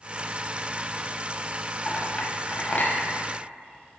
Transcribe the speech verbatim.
(no speech)